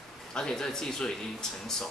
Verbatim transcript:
而且这个技术已经成熟。